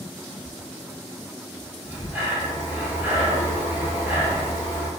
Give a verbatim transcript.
(no speech)